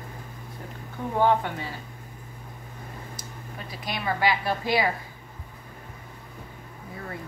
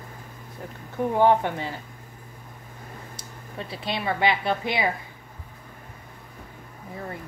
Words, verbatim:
so it can cool off a minute. Put the camera back up here. Here we